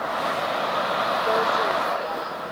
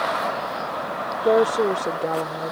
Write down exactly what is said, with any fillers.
Go seriously, Gallimard.